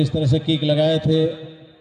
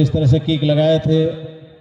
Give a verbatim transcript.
इस तरह से किक लगाए थे।